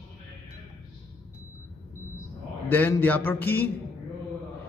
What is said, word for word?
Then the upper key,